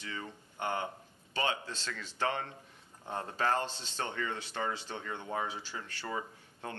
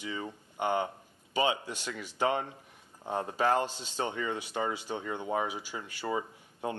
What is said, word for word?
do. Uh, but this thing is done. Uh, the ballast is still here. The starter's still here. The wires are trimmed short. They'll